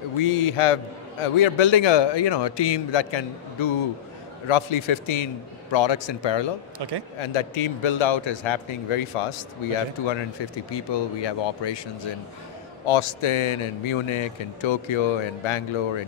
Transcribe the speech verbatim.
We have, uh, we are building a, you know, a team that can do roughly fifteen products in parallel. Okay. And that team build out is happening very fast. We okay. have two hundred fifty people. We have operations in Austin and Munich and Tokyo and Bangalore and